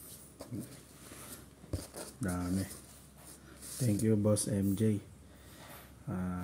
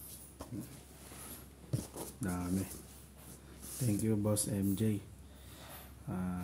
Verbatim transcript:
Dami. Thank you, Boss M J. Uh,